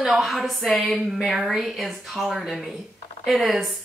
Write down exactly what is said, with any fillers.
know how to say Mary is taller than me. It is